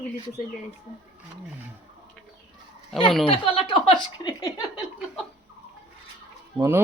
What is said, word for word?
গিলিতে চলে যাইছে মনু একটা কলা টস করে মনু